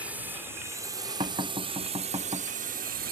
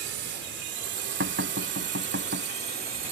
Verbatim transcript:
(no speech)